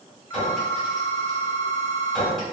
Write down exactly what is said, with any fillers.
(no speech)